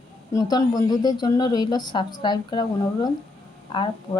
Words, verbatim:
নতুন বন্ধুদের জন্য রইল সাবস্ক্রাইব করা অনুরোধ। আর